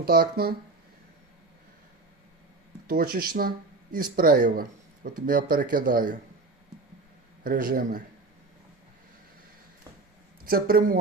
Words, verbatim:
Контактна, точечна і спреєва. От я перекидаю режими. Це прямо.